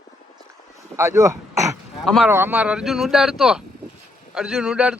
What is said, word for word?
આ જો અમારો અમારો અર્જુન ઉડાડતો અર્જુન ઉડાડતો